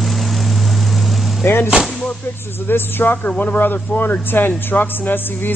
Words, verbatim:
And to see more pictures of this truck or one of our other four hundred ten trucks and S U Vs